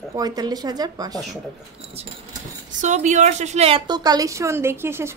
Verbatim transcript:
পঁয়তাল্লিশ হাজার পাঁচশো টাকা। আচ্ছা, সো ভিউয়ার্স আসলে এত কালেকশন দেখিয়ে শেষ